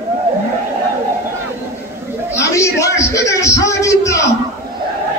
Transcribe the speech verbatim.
আমি বয়স্কদের সহযোগিতা